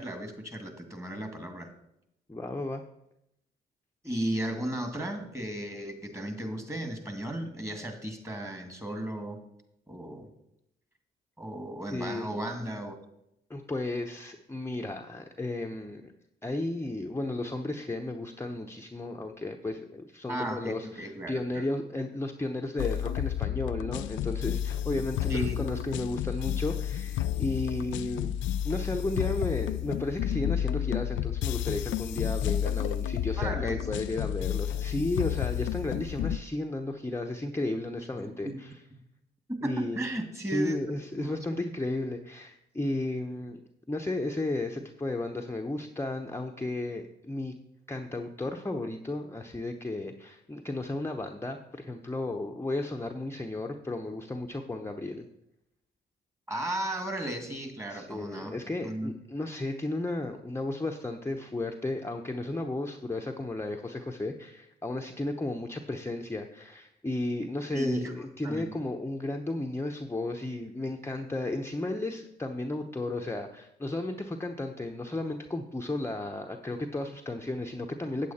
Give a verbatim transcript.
La voy a escucharla, te tomaré la palabra. Va, va, va. ¿Y alguna otra que, que también te guste en español? Ya sea artista en solo o, o, o en ba- o Sí, banda o... pues mira, em, hay, bueno, los hombres G me gustan muchísimo, aunque pues son Ah, como ok, los ok, claro, claro. pioneros, el- los pioneros de rock en español, ¿no? Entonces, obviamente los Sí, conozco y me gustan mucho. Y no sé, algún día me, me parece que siguen haciendo giras, entonces me gustaría que algún día vengan a un sitio cerca y órale. poder ir a verlos. Sí, o sea, ya están grandes y aún así siguen dando giras, es increíble, honestamente. Y Sí, sí, es es, es mucho. bastante increíble. Y mm, no sé, ese, ese tipo de bandas me gustan, aunque mi cantautor favorito, así de que, que no sea una banda, por ejemplo, voy a sonar muy señor, pero me gusta mucho Juan Gabriel. Ah, órale, sí, claro, Sí, cómo es no. que, n- Un- no sé, tiene una, una voz bastante fuerte, aunque no es una voz gruesa como la de José José, aún así tiene como mucha presencia y, no Sí, sé, tiene justamente. como un gran dominio de su voz y me encanta. Encima él es también autor, o sea, no solamente fue cantante, no solamente compuso la, creo que todas sus canciones, sino que también le